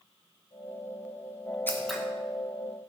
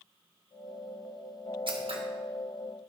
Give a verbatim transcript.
(no speech)